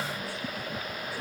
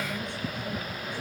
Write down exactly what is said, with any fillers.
(no speech)